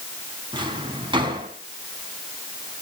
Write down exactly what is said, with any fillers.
(no speech)